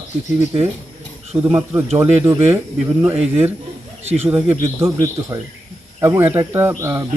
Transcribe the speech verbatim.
পৃথিবীতে শুধুমাত্র জলে ডুবে বিভিন্ন এজের শিশু থেকে বৃদ্ধ মৃত্যু হয় এবং এটা একটা